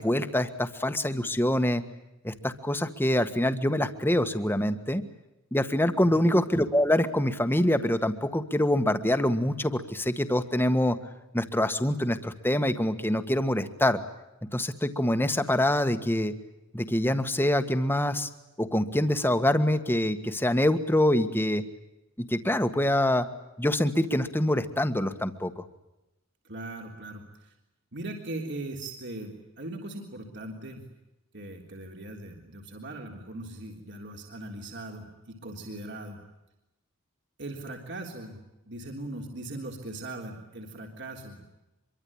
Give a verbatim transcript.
vueltas, estas falsas ilusiones, estas cosas que al final yo me las creo seguramente, y al final con lo únicos que lo puedo hablar es con mi familia, pero tampoco quiero bombardearlos mucho porque sé que todos tenemos nuestros asuntos y nuestros temas y como que no quiero molestar. Entonces estoy como en esa parada de que, de que ya no sé a quién más o con quién desahogarme, que, que sea neutro y que, y que, claro, pueda yo sentir que no estoy molestándolos tampoco. Claro, claro. Mira que este, hay una cosa importante que, que deberías de, de observar, a lo mejor no sé si ya lo has analizado y considerado. El fracaso, dicen unos, dicen los que saben, el fracaso